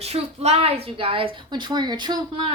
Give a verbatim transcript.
truth lies, you guys. Which one your truth lies?